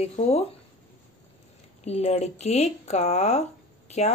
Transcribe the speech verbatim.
देखो लड़के का क्या